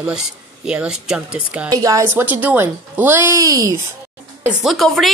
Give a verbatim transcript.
Let's, yeah, let's jump this guy. Hey guys, what you doing? Leave! Guys, look over there!